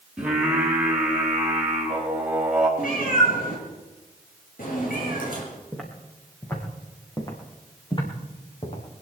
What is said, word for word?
(no speech)